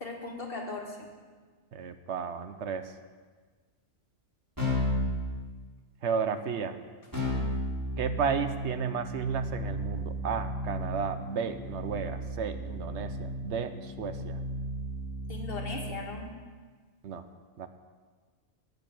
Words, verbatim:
tres punto catorce. Epa, van tres. Geografía. ¿Qué país tiene más islas en el mundo? A, Canadá. B, Noruega. C, Indonesia. D, Suecia. Indonesia, ¿no? No, no.